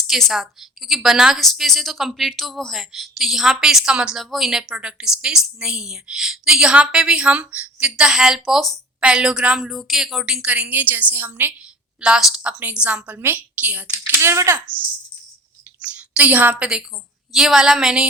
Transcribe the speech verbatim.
के साथ, क्योंकि बना स्पेस है तो कंप्लीट तो वो है, तो यहाँ पे इसका मतलब वो इनर प्रोडक्ट स्पेस नहीं है। तो यहाँ पे भी हम with the help of parallelogram law के अकॉर्डिंग करेंगे, जैसे हमने लास्ट अपने एग्जाम्पल में किया था। क्लियर बेटा? तो यहाँ पे देखो ये वाला मैंने